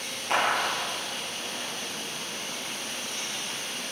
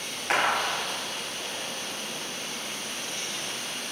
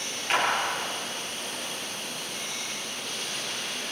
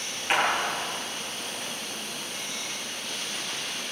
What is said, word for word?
(no speech)